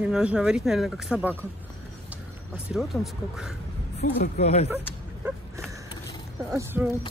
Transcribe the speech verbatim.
Мне нужно варить, наверное, как собака. А срет он сколько? Фу, какая. А шо?